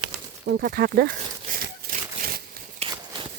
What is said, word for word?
มันคักๆเด้อ